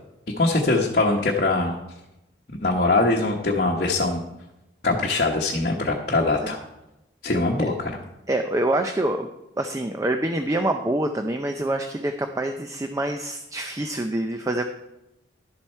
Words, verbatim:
E com certeza, falando que é pra namorada, eles vão ter uma versão caprichada assim, né? Pra, pra data. Seria uma boa, cara. É, eu acho que, eu- assim, o Airbnb é uma boa também, mas eu acho que ele é capaz de ser mais difícil de, de fazer